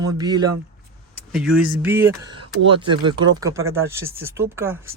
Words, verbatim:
автомобіля, ю ес бі, от, коробка передач шестиступка.